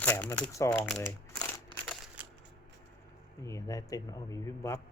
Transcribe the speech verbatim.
แถมมาทุกซองเลยนี่ได้เต็มเอามีวิบวับ